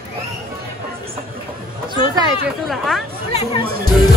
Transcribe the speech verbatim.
球赛结束了啊！